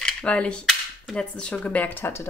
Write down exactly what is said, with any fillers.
weil ich letztens schon gemerkt hatte,